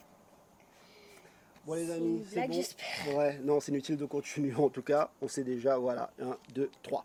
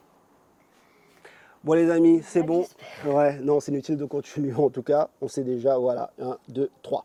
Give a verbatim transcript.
Bon les amis, c'est bon. Ouais, non, c'est inutile de continuer en tout cas. On sait déjà, voilà, un, deux, trois.